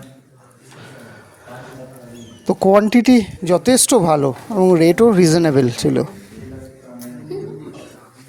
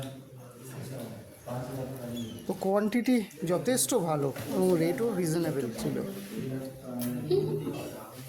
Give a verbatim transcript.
তো কোয়ান্টিটি যথেষ্ট ভালো এবং রেটও রিজনেবল ছিল।